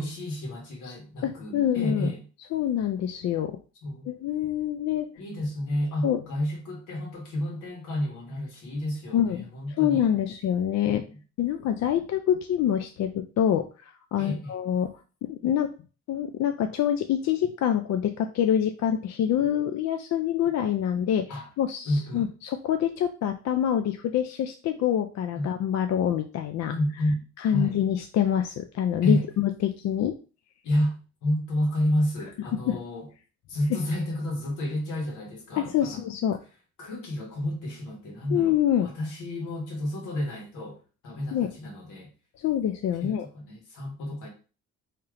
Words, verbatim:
美味しいし、間違いなく。ええ、うんうん。ええ、そうなんですよ。うそう。ん、ね、いいですね。あ、そう、外食って本当気分転換にもなるし、いいですよね。うん、そうなん本当に。ですよね。で、なんか在宅勤務してると、あええ、の、な、なんか長時、いちじかんこう出かける時間って昼休みぐらいなんで、あ、もうそ、うんうん、そこでちょっと頭をリフレッシュして午後からうん、頑張ろうみたいなうんうん。はい。感じにしてます。あの、ええ、リズム的に。いや、本当わかります。あの、ずっと在宅だとずっと入れちゃうじゃないですあ、か。そうあの、そうそ空気がこもってしまって、なんう。だろう。うん、私もちょっと外でないとダメなたね、ちなので、そうですおよね。昼とかね、散歩とか